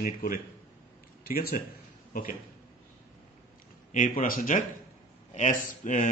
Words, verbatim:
Minute করে, ঠিক আছে। ওকে, এরপর আসা যাক এস